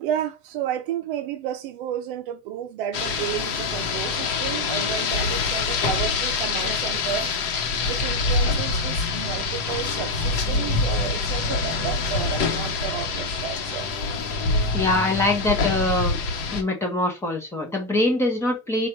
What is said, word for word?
Yeah, so I think maybe placebo isn't a proof that the brain is a control system, uh, but that it's like a powerful command center which influences these multiple subsystems. Uh, it's like a conductor and not the orchestra itself. Yeah, I like that uh, metamorph also. The brain does not play